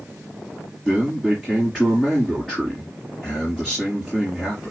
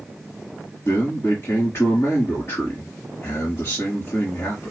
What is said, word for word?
Then they came to a mango tree, and the same thing happened.